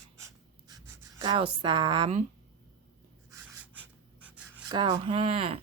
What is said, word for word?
เก้าสามเก้าห้า